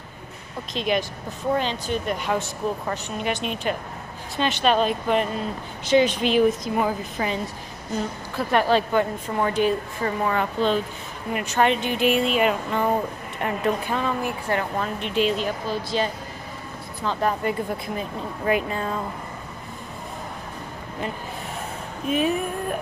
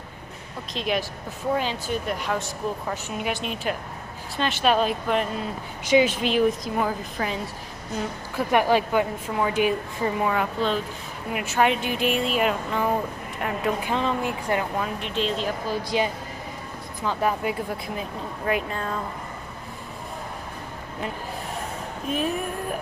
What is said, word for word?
Okay guys, before I answer the house school question, you guys need to smash that like button, share this video with you more of your friends, and click that like button for more daily, for more uploads. I'm going to try to do daily. I don't know, I don't count on me because I don't want to do daily uploads yet. It's not that big of a commitment right now. And yeah,